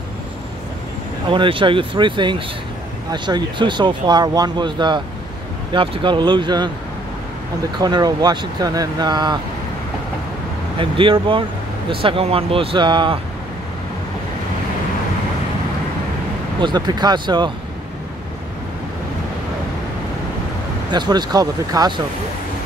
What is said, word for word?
I wanted to show you three things. I showed you two so far. One was the, the optical illusion on the corner of Washington and uh, and Dearborn. The second one was uh, was the Picasso. That's what it's called, the Picasso.